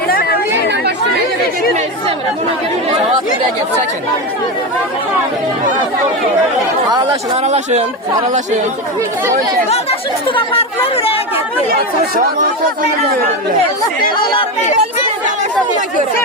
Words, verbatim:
Çekin. Aralaşın, aralaşın, aralaşın. Kardeşim tutuğa parklar üreye getir. Açın, şahane sözünü verin. Allah belalar verin.